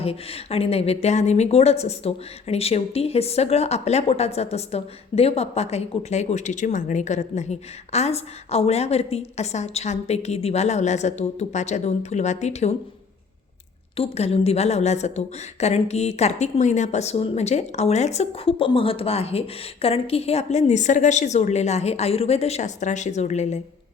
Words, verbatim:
आहे आणि नैवेद्य हा नेहमी गोडच असतो आणि शेवटी हे सगळं आपल्या पोटात जात असतं. देवबाप्पा काही कुठल्याही गोष्टीची मागणी करत नाही. आज आवळ्यावरती असा छानपैकी दिवा लावला जातो. तुपाच्या दोन फुलवाती ठेवून तूप घालून दिवा लावला जातो, कारण की कार्तिक महिन्यापासून म्हणजे आवळ्याचं खूप महत्त्व आहे, कारण की हे आपल्या निसर्गाशी जोडलेलं आहे, आयुर्वेदशास्त्राशी जोडलेलं आहे.